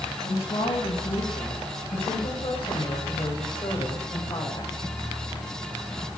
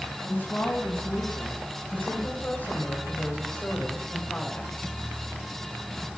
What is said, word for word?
Inquiries listed. Particular personnel for those service and products.